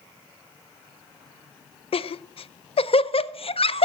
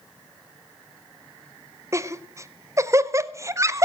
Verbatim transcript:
(no speech)